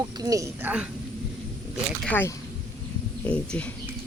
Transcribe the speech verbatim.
নেই, দেখাই এই যে